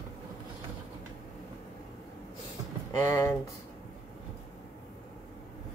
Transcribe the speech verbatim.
And